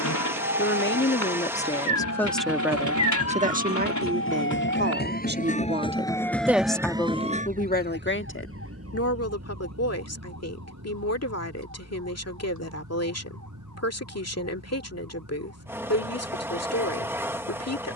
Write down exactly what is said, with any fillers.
To remain in the room upstairs, close to her brother, so that she might be within call should he be wanted. This, I believe, will be readily granted, nor will the public voice, I think, be more divided to whom they shall give that appellation. Persecution and patronage of Booth, though useful to the story, repeat that